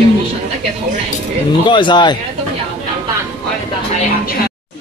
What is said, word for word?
用順德嘅土鯪魚，唔該晒。都有九百，我哋就係啊。